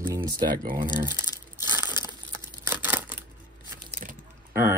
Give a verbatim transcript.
lean stack going here.